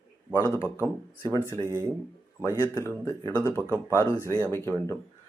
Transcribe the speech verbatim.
வலது பக்கம் சிவன் சிலையையும் மையத்திலிருந்து இடது பக்கம் பார்வதி சிலையை அமைக்க வேண்டும்.